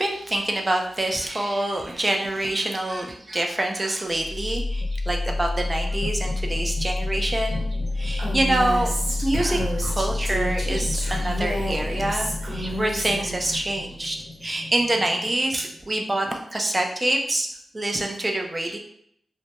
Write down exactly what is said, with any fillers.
been thinking about this whole generational differences lately, like about the nineties and today's generation. You Oh, know, yes, music Ghost culture is Project. another area Yes, where things has amazing. changed. In the nineties, we bought cassette tapes, listened to the radio